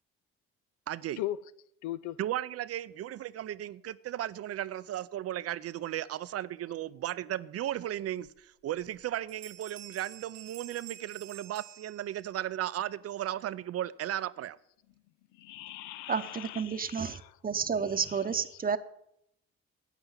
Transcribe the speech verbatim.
Ajay to ആണെങ്കിൽ Ajay beautifully completing കൃത്യത പാലിച്ചുകൊണ്ട് രണ്ട് റൺസ് സ്കോർ ബോളിലേക്ക് ആഡ് ചെയ്തുകൊണ്ട് അവസാനിപ്പിക്കുന്നു. But it's A beautiful innings. ഒരു സിക്സ് വഴങ്ങിയെങ്കിൽ പോലും രണ്ടും മൂന്നിലും വിക്കറ്റ് എടുത്തുകൊണ്ട് ബാസി എന്ന മികച്ച താരമിത ആദ്യത്തെ ഓവർ അവസാനിപ്പിക്കുമ്പോൾ എലാറ പറയാം. After the completion of first over, the score is twelve.